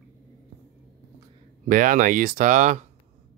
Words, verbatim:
Vean, ahí está